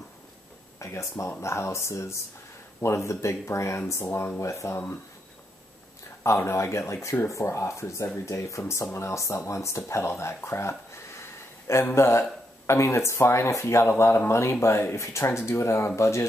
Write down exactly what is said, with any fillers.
I guess Mountain House is one of the big brands, along with, um, I don't know, I get like three or four offers every day from someone else that wants to peddle that crap. And, uh, I mean, it's fine if you got a lot of money, but if you're trying to do it on a budget,